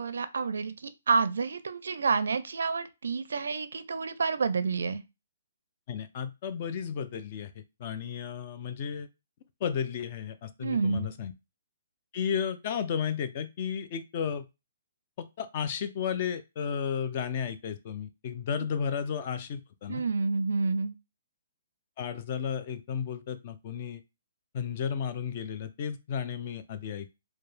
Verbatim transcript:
मला आवडेल, की आजही तुमची गाण्याची आवड तीच आहे, की थोडीफार बदलली आहे? नाही, नाही. आता बरीच बदलली आहे आणि अ, म्हणजे खूप बदलली आहे असं मी हं. तुम्हाला सांगेन. की अ, काय होतं माहिती आहे का, की एक अ, फक्त आशिकवाले अ, गाणे ऐकायचो मी. एक दर्द भरा जो आशिक होता ना, हं, हं. काळजाला एकदम बोलतात ना, कोणी खंजर मारून गेलेलं, तेच गाणे मी आधी ऐकायचो.